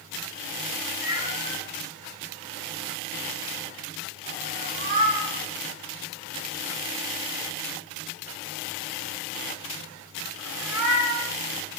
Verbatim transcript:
(no speech)